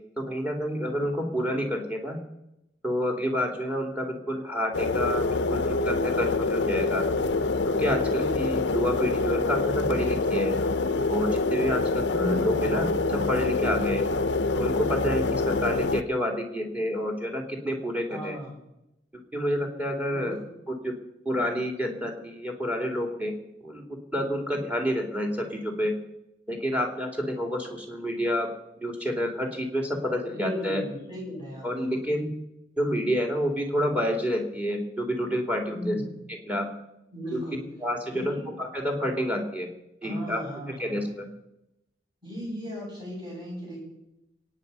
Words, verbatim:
तो कहीं न कहीं अगर उनको पूरा नहीं करती है ना, तो अगली बार जो है ना उनका बिल्कुल हारने का बिल्कुल मुझे लगता है कन्फर्म ही हो जाएगा। क्योंकि आजकल की युवा पीढ़ी जो है काफ़ी ज़्यादा पढ़ी-लिखी है और जितने भी आजकल अ, लोग हैं ना सब पढ़े-लिखे आ गए हैं। उनको पता है कि सरकार ने क्या-क्या वादे किए थे और जो है ना कितने पूरे करे हैं। हाँ, क्योंकि मुझे लगता है अगर बिल्कुल। वो जो पुरानी जनता थी या पुराने लोग थे, उन उतना तो उनका ध्यान नहीं रहता था इन सब चीज़ों पे। लेकिन आपने आजकल देखा होगा सोशल मीडिया, न्यूज़ चैनल हर चीज़ में सब पता चल जाता है। हुँ, सही कह रहे हैं आप, और बिल्कुल। लेकिन जो मीडिया है ना वो भी थोड़ा बायस्ड रहती है, जो भी रूलिंग पार्टी होती है हुँ, के खिलाफ, क्योंकि बिल्कुल। वहाँ से जो है ना उनको ये काफ़ी ज़्यादा फंडिंग आती है। जी, हाँ, आपका क्या हाँ, कहना है इस हाँ। पर? ये ये आप सही कह रहे हैं कि देखिए